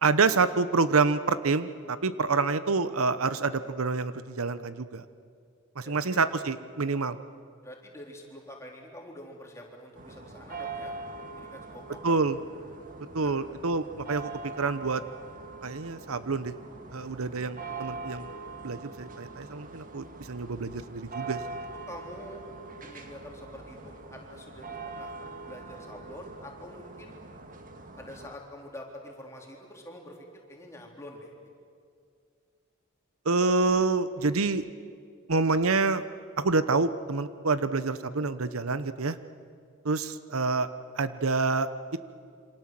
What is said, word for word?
Ada satu program per tim, tapi perorangannya tuh, eee, harus ada program yang harus dijalankan juga. Masing-masing satu sih minimal. Berarti dari sebelum KKN ini kamu udah mempersiapkan untuk bisa ke sana dong ya? Ini kan sebuah program. Betul betul, itu makanya aku kepikiran buat kayaknya sablon deh, eee, udah ada yang temen yang belajar bisa ditanya-tanya sama mungkin aku bisa nyoba belajar sendiri juga sih. Itu kamu menyediakan seperti itu karena sudah pernah belajar sablon atau mungkin pada saat kamu dapat informasi itu terus kamu berpikir kayaknya nyablon deh gitu? Eee, jadi momennya aku udah tahu temenku ada belajar sablon yang udah jalan gitu ya, terus, eee, ada it